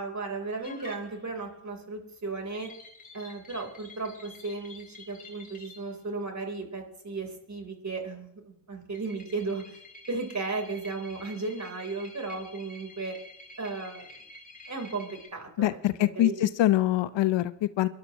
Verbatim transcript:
Guarda, veramente anche quella è un'ottima soluzione, ehm, però purtroppo se mi dici che appunto ci sono solo magari i pezzi estivi che anche lì mi chiedo perché, che siamo a gennaio, però comunque, ehm, è un po' un peccato, Beh, ecco, perché qui ci preferisco sono allora qui quan